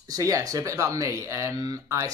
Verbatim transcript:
so yeah, so a bit about me. Um, I